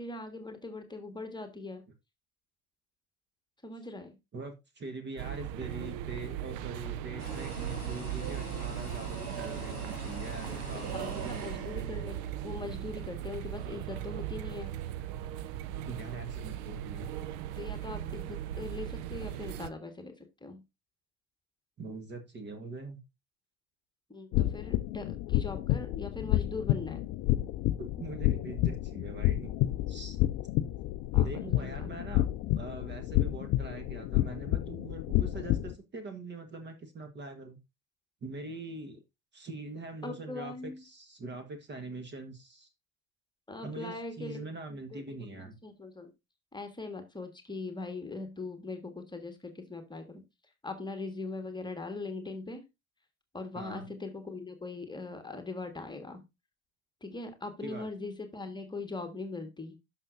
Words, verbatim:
फिर आगे बढ़ते बढ़ते वो बढ़ जाती है, समझ रहा है। वह फिर भी यार इस गरीब पे और गरीब पे मजदूरी कर वो मजदूरी करते हैं, उनके पास इज्जत तो होती नहीं है। तो या तो आप इज्जत ले सकते हो या फिर ज़्यादा पैसे ले सकते हो। इज्जत चाहिए मुझे। तो फिर ढंग की जॉब कर या फिर मजदूर बनना है। मुझे इज्जत चाहिए भाई। देखो यार मैं ना वैसे भी बहुत ट्राई किया था मैंने, पर तू कुछ सजेस्ट कर सकती है कंपनी, मतलब मैं किस में अप्लाई करूं? मेरी सीन है motion graphics, graphics animations, apply के लिए में ना मिलती भी नहीं है। सुन सुन सुन ऐसे मत सोच कि भाई तू मेरे को कुछ सजेस्ट कर किस में अप्लाई करूं। अपना रिज्यूमे वगैरह डाल लिंक्डइन पे और वहां हाँ से तेरे को कोई ना कोई रिवर्ट आएगा, ठीक है। अपनी मर्जी से पहले कोई जॉब नहीं मिलती।